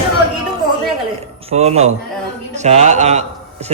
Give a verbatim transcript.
പോന്നോ?